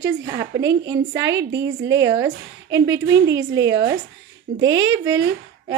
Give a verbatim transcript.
is happening inside these layers, in between these layers, they will